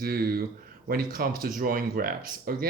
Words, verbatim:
do when it comes to drawing graphs. Again,